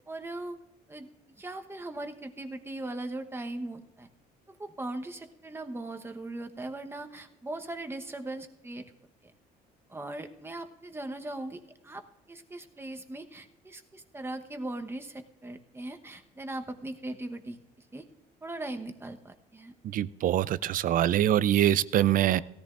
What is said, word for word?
और अ, या फिर हमारी क्रिएटिविटी वाला जो टाइम होता है, तो वो बाउंड्री सेट करना बहुत ज़रूरी होता है, वरना बहुत सारे डिस्टरबेंस क्रिएट होते हैं। और मैं आपसे जानना चाहूँगी कि आप किस-किस प्लेस में किस-किस तरह की बाउंड्रीज़ सेट करते हैं, देन आप अपनी क्रिएटिविटी के लिए थोड़ा टाइम निकाल पाते हैं? जी, बहुत अच्छा सवाल है और ये इस पे मैं